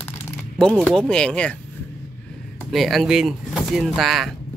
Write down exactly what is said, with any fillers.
bốn mươi bốn ngàn ha. Này anh Vin Sinta